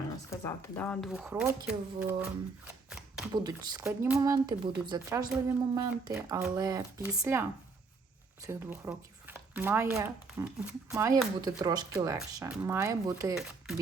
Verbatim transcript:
правильно сказати, да, двох років. Будуть складні моменти, будуть затяжливі моменти, але після цих двох років має, має бути трошки легше, має бути